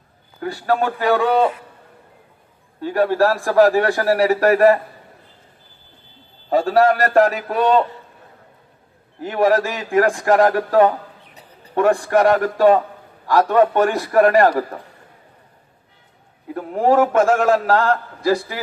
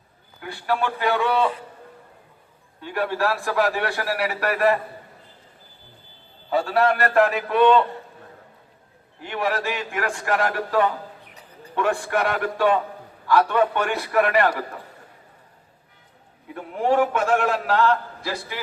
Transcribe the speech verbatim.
ಕೃಷ್ಣಮೂರ್ತಿ ಅವರು ಈಗ ವಿಧಾನಸಭಾ ಅಧಿವೇಶನ ನಡೀತಾ ಇದೆ. ಹದಿನಾರನೇ ತಾರೀಕು ಈ ವರದಿ ತಿರಸ್ಕಾರ ಆಗುತ್ತೋ, ಪುರಸ್ಕಾರ ಆಗುತ್ತೋ ಅಥವಾ ಪರಿಷ್ಕರಣೆ ಆಗುತ್ತೋ, ಇದು ಮೂರು ಪದಗಳನ್ನ ಜಸ್ಟಿಸ್